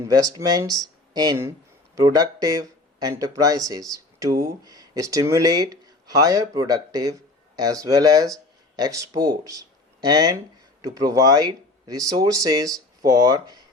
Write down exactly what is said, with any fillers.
investments in productive enterprises to stimulate higher productive as well as exports and to provide resources for